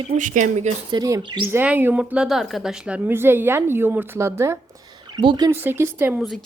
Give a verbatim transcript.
Çıkmışken bir göstereyim. Müzeyyen yumurtladı arkadaşlar. Müzeyyen yumurtladı. Bugün sekiz Temmuz